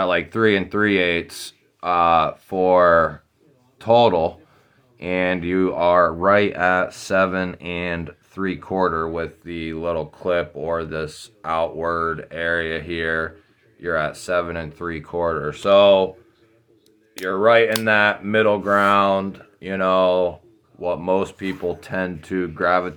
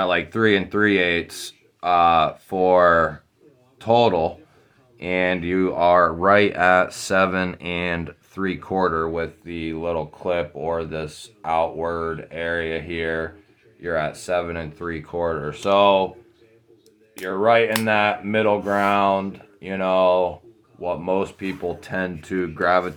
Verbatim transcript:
like three and three eighths uh, for total, and you are right at seven and three quarter with the little clip or this outward area here. You're at seven and three quarter. So you're right in that middle ground, you know, what most people tend to gravitate